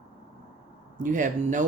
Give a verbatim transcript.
You have no